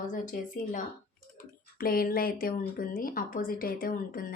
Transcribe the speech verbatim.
Blouse వచ్చేసి ఇలా ప్లెయిన్లో అయితే ఉంటుంది, ఆపోజిట్ అయితే ఉంటుంది.